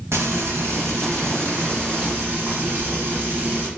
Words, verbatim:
(no speech)